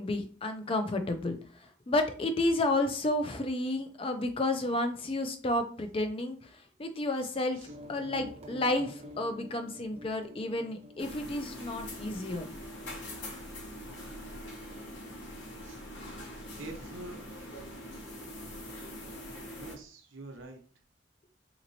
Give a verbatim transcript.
be uncomfortable, but it is also freeing uh, because once you stop pretending with yourself, uh, like life uh, becomes simpler, even if it is not easier. If uh, yes, you are right.